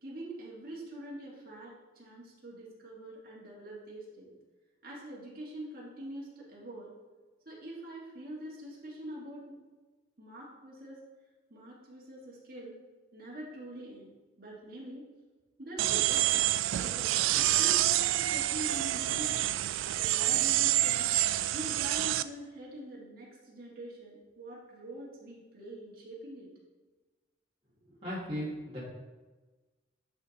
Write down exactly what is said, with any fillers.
giving every student a fair chance to discover and develop their strength. As education continues to evolve, so if I feel this discussion about mark versus marks versus skill never truly end, but maybe that's the best part. Head in the next generation, what roles we play in shaping it. I feel that